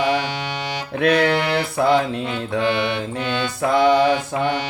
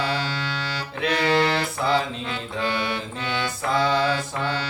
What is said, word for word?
रे सा नि ध नि सा सा